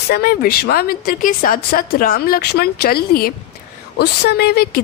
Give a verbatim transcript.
समय विश्वामित्र के साथ साथ राम लक्ष्मण चल दिए, उस समय वे